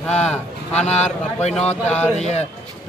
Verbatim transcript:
हाँ खाना रपैनो तार ये